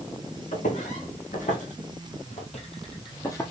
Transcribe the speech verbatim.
(no speech)